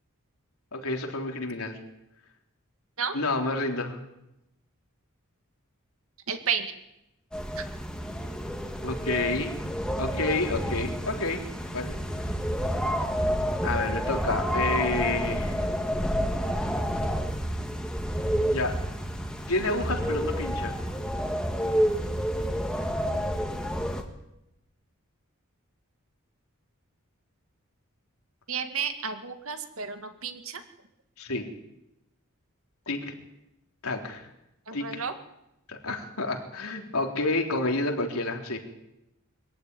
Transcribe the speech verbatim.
Ok, eso fue muy criminal. ¿No? No, me rindo. El peine. Ok, ok, ok, ok. Bueno, a ver, me toca. Eh, ya. Tiene agujas, pero no pincha. Tiene agujas, pero no pincha. Sí. Tic, tac. ¿Un Tic. reloj? Ok, con ayuda cualquiera, sí.